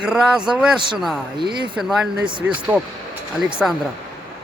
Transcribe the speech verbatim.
Гра завершена. І фінальний свисток Олександра.